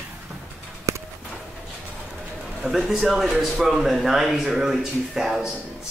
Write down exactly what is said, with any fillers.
I bet this elevator is from the nineties or early two thousands.